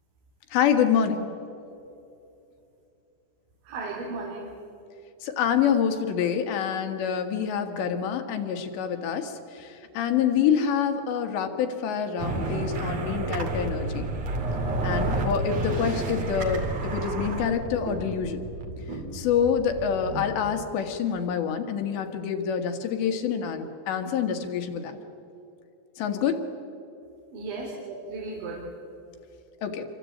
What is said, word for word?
Hi, good morning. Hi, good morning. So, I'm your host for today, and uh, we have Garima and Yashika with us. And then we'll have a rapid fire round based on main character energy. And for if the question, if the if it is main character or delusion. So, the, uh, I'll ask question one by one, and then you have to give the justification and an- answer and justification for that. Sounds good? Yes, really good. Okay.